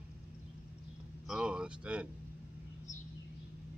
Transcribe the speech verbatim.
I don't understand it.